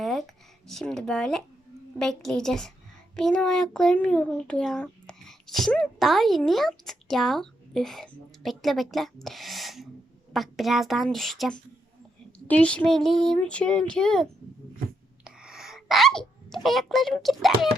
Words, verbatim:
Şimdi böyle bekleyeceğiz. Benim ayaklarım yoruldu ya. Şimdi daha yeni yaptık ya. Üf. Bekle bekle. Bak birazdan düşeceğim. Düşmeliyim çünkü. Ay, ayaklarım gitti.